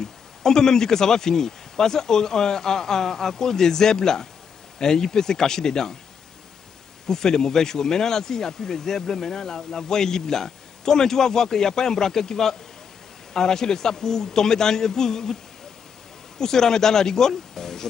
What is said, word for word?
On peut même dire que ça va finir. Parce qu'à à, à cause des herbes là, hein, il peut se cacher dedans pour faire les mauvaises choses. Maintenant, là, s'il n'y a plus les herbes, maintenant la, la voie est libre là. Toi-même, tu vas voir qu'il n'y a pas un braqueur qui va arracher le sable pour tomber dans, pour, pour, pour se rendre dans la rigole. Euh, je